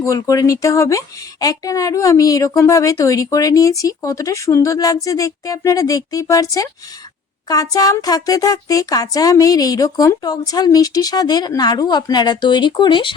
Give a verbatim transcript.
গোল করে নিতে হবে। একটা নাড়ু আমি এরকমভাবে তৈরি করে নিয়েছি। কতটা সুন্দর লাগছে দেখতে আপনারা দেখতেই পারছেন। কাঁচা আম থাকতে থাকতে কাঁচা আমের এইরকম টক ঝাল মিষ্টি স্বাদের নাড়ু আপনারা তৈরি করে